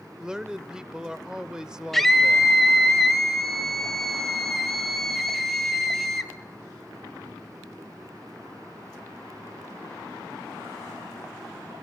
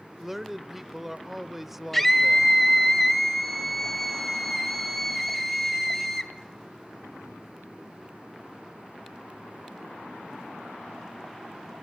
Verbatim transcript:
Learned people are always like that.